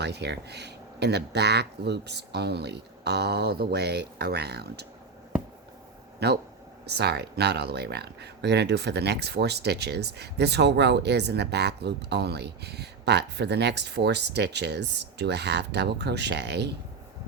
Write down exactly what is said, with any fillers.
right here. In the back loops only, all the way around. Nope, sorry, not all the way around. We're going to do for the next four stitches. This whole row is in the back loop only. But for the next four stitches, do a half double crochet.